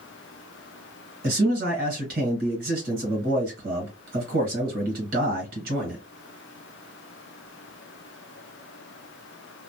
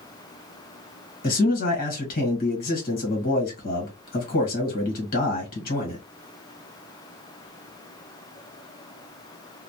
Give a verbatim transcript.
As soon as I ascertained the existence of a boys' club, of course I was ready to die to join it.